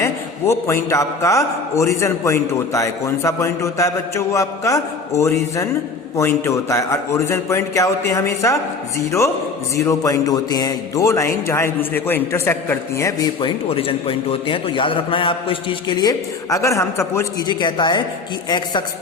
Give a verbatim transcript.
वो पॉइंट आपका origin point होता है। कौन सा पॉइंट होता है बच्चों? वो आपका ओरिजिन पॉइंट होता है। और ओरिजिन पॉइंट क्या होते हैं? हमेशा जीरो जीरो पॉइंट होते हैं। दो लाइन जहां एक दूसरे को इंटरसेक्ट करती हैं वे पॉइंट ओरिजिन पॉइंट होते हैं। तो याद रखना है आपको इस चीज के लिए। अगर हम सपोज कीजिए कहता है कि एक्स अक्ष